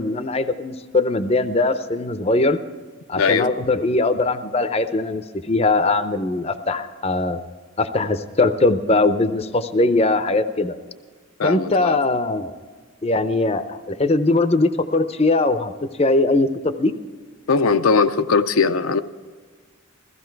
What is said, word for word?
ان انا عايز اكون مستقر ماديا ده في سن صغير، عشان ايوه اقدر ايه اقدر اعمل بقى الحاجات اللي انا نفسي فيها، اعمل افتح آه، افتح ستارت اب او بزنس خاص ليا، حاجات كده. فانت فاهمك اه. يعني الحته دي برضو جيت فكرت فيها او حطيت فيها اي اي خطط ليك؟ طبعا طبعا فكرت فيها انا.